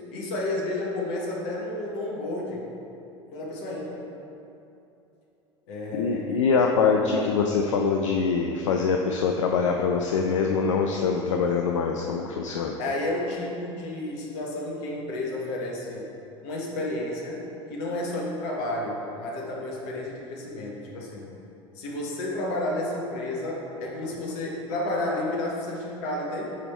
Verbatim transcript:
Isso aí às vezes já começa até no, no onboarding, quando a pessoa entra. E, É, e a parte que você falou de fazer a pessoa trabalhar para você mesmo não estando trabalhando mais, como que funciona? aí é o tipo de situação em que a empresa oferece uma experiência que não é só de trabalho, mas é também uma experiência de crescimento. Tipo assim, se você trabalhar nessa empresa, é como se você trabalhar ali e virasse um certificado, entende?